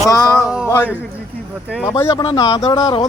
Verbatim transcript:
ਵਾਹਿਗੁਰੂ ਜੀ ਕੀ ਫਤਿਹ। ਬਾਬਾ ਜੀ ਆਪਣਾ ਨਾਮ ਦਵੜਾ ਰਹੋ।